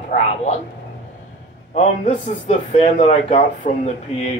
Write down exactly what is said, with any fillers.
Problem? Um, this is the fan that I got from the P A